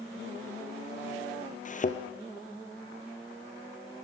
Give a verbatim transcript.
(no speech)